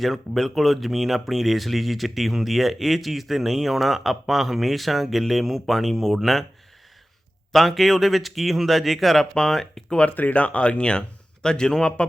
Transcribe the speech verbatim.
ਜਿ ਬਿਲਕੁਲ ਜ਼ਮੀਨ ਆਪਣੀ ਰੇਸਲੀ ਜੀ ਚਿੱਟੀ ਹੁੰਦੀ ਹੈ, ਇਹ ਚੀਜ਼ 'ਤੇ ਨਹੀਂ ਆਉਣਾ। ਆਪਾਂ ਹਮੇਸ਼ਾ ਗਿੱਲੇ ਮੂੰਹ ਪਾਣੀ ਮੋੜਨਾ, ਤਾਂ ਕਿ ਉਹਦੇ ਵਿੱਚ ਕੀ ਹੁੰਦਾ, ਜੇਕਰ ਆਪਾਂ ਇੱਕ ਵਾਰ ਤਰੇੜਾਂ ਆ ਗਈਆਂ ਤਾਂ ਜਦੋਂ ਆਪਾਂ